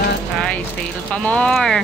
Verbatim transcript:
Guys, sail pa more.